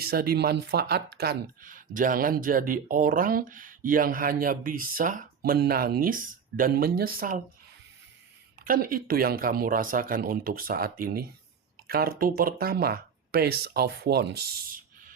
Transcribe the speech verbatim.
bisa dimanfaatkan. Jangan jadi orang yang hanya bisa menangis dan menyesal. Kan itu yang kamu rasakan untuk saat ini. Kartu pertama, Page of Wands.